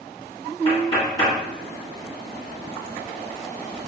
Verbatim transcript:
(no speech)